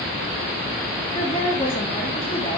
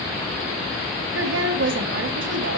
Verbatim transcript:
So there was one kid